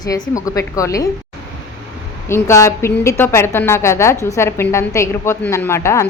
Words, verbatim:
చేసి ముగ్గు పెట్టుకోవాలి. ఇంకా పిండితో పెడుతున్నా కదా, చూసారా పిండి అంతా ఎగిరిపోతుంది అనమాట.